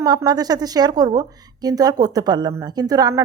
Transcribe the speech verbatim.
আপনাদের সাথে শেয়ার করব, কিন্তু আর করতে পারলাম না। কিন্তু রান্না